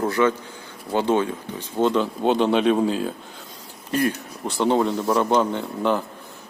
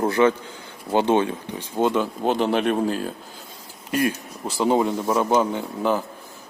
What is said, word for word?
окружать водой, то есть водо, водоналивные. И установлены барабаны на